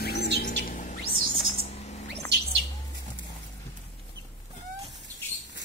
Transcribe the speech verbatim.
(no speech)